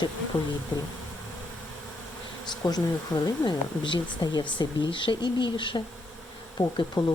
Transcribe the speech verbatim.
повітря. З кожною хвилиною бджіл стає все більше і більше, поки половина